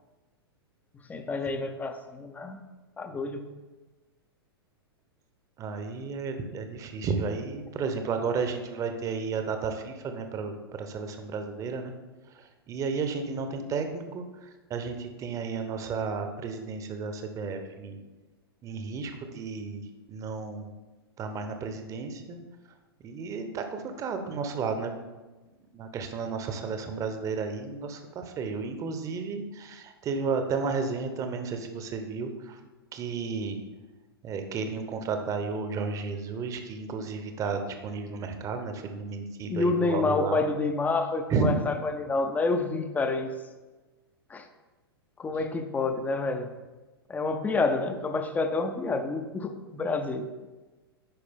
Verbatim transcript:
Porcentagem aí vai pra cima, né? Tá doido. Aí é, é difícil. Aí, por exemplo, agora a gente vai ter aí a data FIFA, né, para a seleção brasileira, né? E aí a gente não tem técnico, a gente tem aí a nossa presidência da C B F em, em risco de não estar mais na presidência e tá complicado do nosso lado, né? Na questão da nossa seleção brasileira aí, nossa, tá feio. Inclusive, teve até uma resenha também, não sei se você viu, que é, queriam contratar aí o Jorge Jesus, que inclusive está disponível no mercado, né? Foi demitido. E o Neymar, o pai do Neymar, foi conversar com o Adinaldo, né? Eu vi, cara, isso. Como é que pode, né, velho? É uma piada, né? Eu acho que é até uma piada no Brasil.